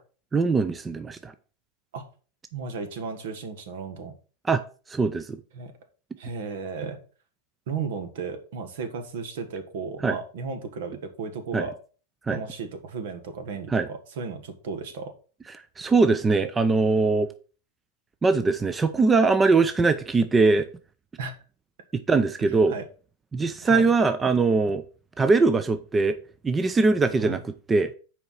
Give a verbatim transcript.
ロンドンに住んでました。あ、もうじゃあ一番中心地のロンドン。あ、そうです。へへえ。ロンドンって、まあ、生活してて、こう、はい。まあ、日本と比べてこういうとこがはい。はい。楽しいとか不便とか便利とはい。か、そういうのはちょっとどうでした？そうですね。あのーまずですね、食があまり美味しくないって聞いて行ったんですけど、はい。実はい。際は、あのー食べる場所ってイギリス料理だけじゃなはい。くって、